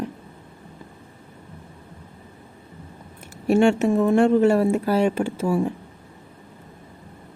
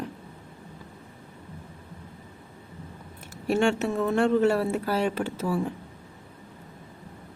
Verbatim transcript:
இன்னொருத்தங்க உணர்வுகளை வந்து காயப்படுத்துவாங்க.